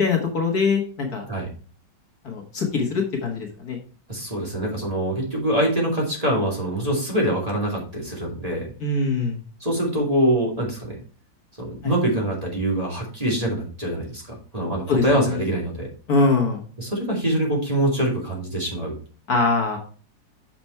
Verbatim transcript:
みたいなところで、なんか、はい。あの、すっきりするっていう感じですかね。そうですね、なんかその、結局相手の価値観はその、もちろん全て分からなかったりするんで、うーん。そうするとこう、なんですかね、その、うはい。まくいかなかった理由がはっきりしなくなっちゃうじゃないですか。あのあの、そうです答え合わせができないので。うん。それが非常にこう気持ち悪く感じてしまう。ああ。